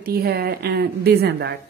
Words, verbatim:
है and this and that.